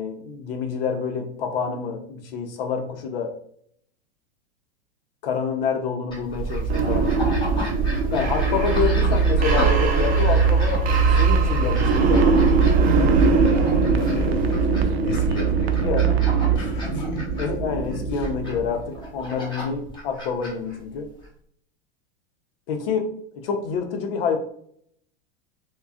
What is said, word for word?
Gemiciler böyle papağanı mı şey salar kuşu da karanın nerede olduğunu bulmaya çalışıyor. Yani Akbaba gördüysen mesela bu Akbaba senin için gelmiş. Eski yanındakiler. Yani eski yanındakiler artık onların yeni Akbaba gibi çünkü. Peki çok yırtıcı bir hype